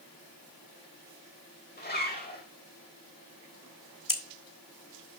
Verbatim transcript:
(no speech)